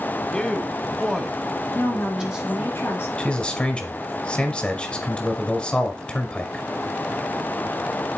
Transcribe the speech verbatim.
She's a stranger. Sam said she's come to live with old Sol at the turnpike.